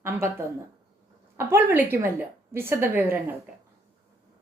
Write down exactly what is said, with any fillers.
അമ്പത്തൊന്ന്. അപ്പോൾ വിളിക്കുമല്ലോ വിശദ വിവരങ്ങൾക്ക്.